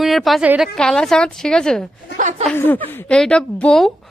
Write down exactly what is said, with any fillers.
বোনের পাশে এটা কালা চাঁদ, ঠিক আছে, এইটা বউ